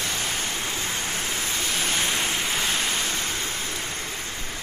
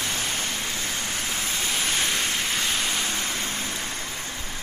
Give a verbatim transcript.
(no speech)